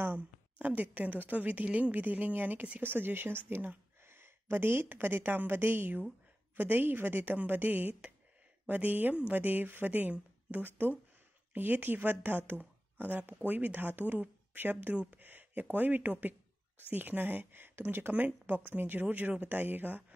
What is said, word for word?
अब देखते हैं दोस्तों विधिलिंग। विधिलिंग यानी किसी को सजेशंस देना। वदेत वदेताम वदेयु, वदई वदेतम वदेत, वदेयम वदेव वदेम। दोस्तों ये थी वद धातु। अगर आपको कोई भी धातु रूप, शब्द रूप या कोई भी टॉपिक सीखना है तो मुझे कमेंट बॉक्स में ज़रूर ज़रूर बताइएगा।